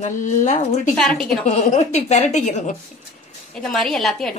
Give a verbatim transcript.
நல்லா உருட்டி பரட்டிக்கணும் உருட்டி பரட்டிக்கணும் இந்த மாதிரி எல்லாத்தையும்